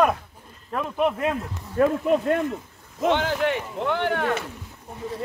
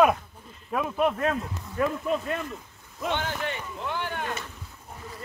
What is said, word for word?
Eu não tô vendo, eu não tô vendo. Bora, gente, bora!